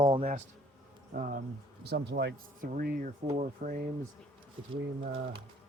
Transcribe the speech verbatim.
All nest, um, something like three or four frames between uh,